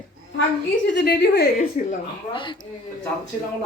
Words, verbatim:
ভাগ্যি শুধু রেডি হয়ে গেছিলাম আমরা চাচ্ছিলাম